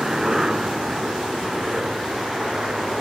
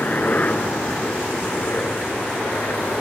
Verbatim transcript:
(no speech)